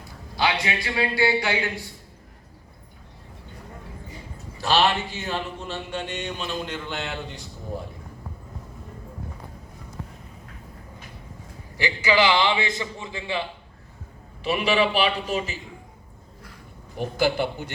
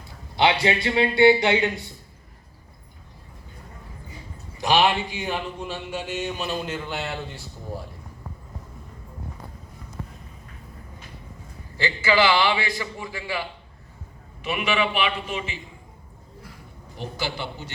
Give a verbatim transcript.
ఆ జడ్జిమెంటే గైడెన్స్. దానికి అనుగుణంగానే మనం నిర్ణయాలు తీసుకోవాలి. ఎక్కడ ఆవేశపూరితంగా తొందరపాటుతోటి ఒక్క తప్పు